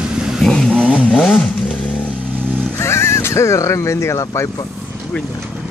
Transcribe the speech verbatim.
Verrà in vendita la pipe.